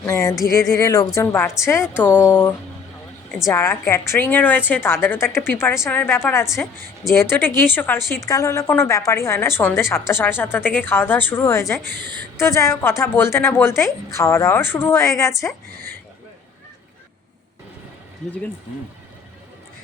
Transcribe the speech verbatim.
ধীরে ধীরে লোকজন বাড়ছে, তো যারা ক্যাটারিংয়ে রয়েছে তাদেরও তো একটা প্রিপারেশনের ব্যাপার আছে। যেহেতু এটা গ্রীষ্মকাল, শীতকাল হলে কোনো ব্যাপারই হয় না, সন্ধ্যে সাতটা সাড়ে সাতটা থেকে খাওয়া দাওয়া শুরু হয়ে যায়। তো যাই হোক, কথা বলতে না বলতেই খাওয়া দাওয়া শুরু হয়ে গেছে।